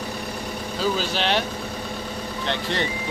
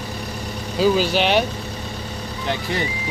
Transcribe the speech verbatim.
Who was that? That kid.